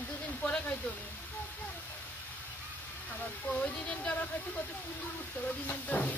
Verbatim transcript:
দুদিন পরে খাইতে হবে আবার ওই ডিজাইনটা আবার খাইতে কত সুন্দর উঠছে ওই ডিজাইনটা